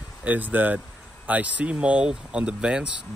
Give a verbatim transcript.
is that I see mold on the vents